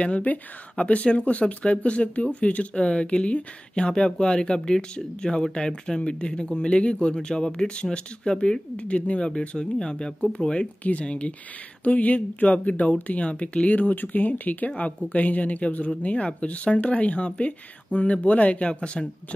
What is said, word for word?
Channel पे। आप इस चैनल को सब्सक्राइब कर सकते हो फ्यूचर के लिए। यहाँ पे आपको हर एक अपडेट्स जो है वो टाइम टू टाइम देखने को मिलेगी। गवर्नमेंट जॉब अपडेट्स, यूनिवर्सिटी के अपडेट, जितनी भी अपडेट्स होंगी यहाँ पे आपको प्रोवाइड की जाएंगी। तो ये जो आपके डाउट थे यहाँ पे क्लियर हो चुके हैं। ठीक है, आपको कहीं जाने की अब जरूरत नहीं है। आपका जो सेंटर है यहाँ पे उन्होंने बोला है कि आपका